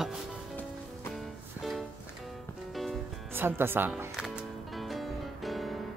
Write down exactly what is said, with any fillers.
サンタさん